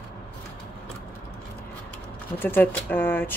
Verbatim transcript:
Вот этот э,